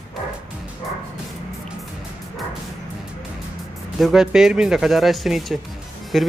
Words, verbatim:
देखो गाइस पैर भी नहीं रखा जा रहा है इससे नीचे।